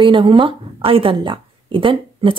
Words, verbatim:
بينهما أيضا لا. إذن